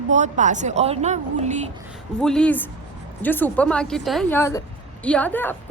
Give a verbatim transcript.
बहुत पास है। और ना वुली वुलीज़ जो सुपरमार्केट है, याद याद है आपको?